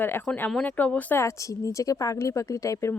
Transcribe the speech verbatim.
আর এখন এমন একটা অবস্থায় আছি নিজেকে পাগলি পাগলি টাইপের